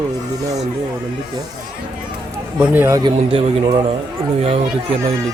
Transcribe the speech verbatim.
ಇಲ್ಲಿನ ಒಂದು ನಂಬಿಕೆ. ಬನ್ನಿ ಹಾಗೆ ಮುಂದೆ ಹೋಗಿ ನೋಡೋಣ ಇನ್ನು ಯಾವ ರೀತಿ ಎಲ್ಲ ಇಲ್ಲಿ